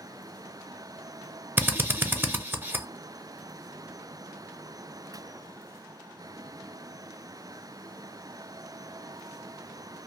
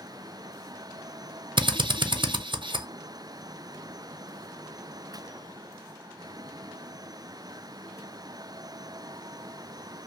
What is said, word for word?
(no speech)